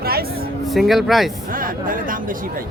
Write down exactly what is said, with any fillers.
Price single price, হ্যাঁ তাহলে দাম বেশি ভাই।